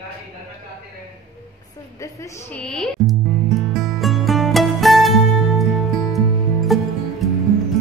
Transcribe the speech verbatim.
So this is she.